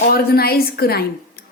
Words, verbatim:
Organise crime.